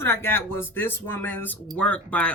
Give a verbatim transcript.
that I got was this woman's work by